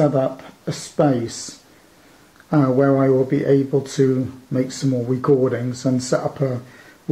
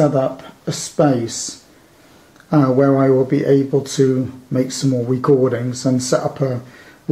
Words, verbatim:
set up a space uh, where I will be able to make some more recordings and set up a